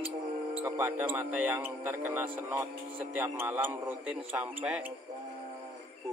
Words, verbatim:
kepada mata yang terkena senot setiap malam rutin sampai